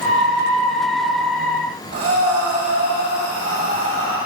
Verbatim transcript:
(no speech)